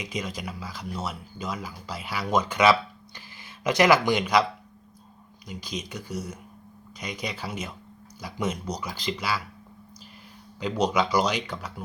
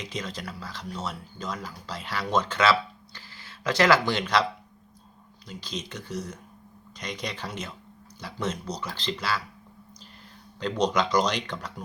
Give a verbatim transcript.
ที่เราจะนำมาคำนวณย้อนหลังไปห้างวดครับเราใช้หลักหมื่นครับหนึ่งขีดก็คือใช้แค่ครั้งเดียวหลักหมื่นบวกหลักสิบล่างไปบวกหลักร้อยกับหลัก